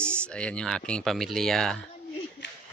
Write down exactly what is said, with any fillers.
Ayan yung aking pamilya.